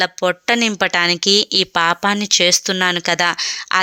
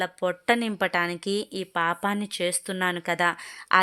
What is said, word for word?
భర్త పొట్ట నింపటానికి ఈ పాపాన్ని చేస్తున్నాను కదా,